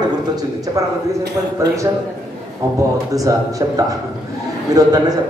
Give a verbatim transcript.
గుర్తొచ్చింది. చెప్పరా పది నిమిషాలు? అబ్బో వద్దు సార్, చెప్తా, మీరు వద్దనే చెప్తా.